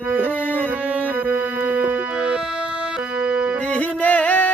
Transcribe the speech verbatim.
দিনে